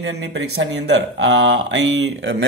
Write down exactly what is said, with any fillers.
ની પરીક્ષાની અંદર અહીં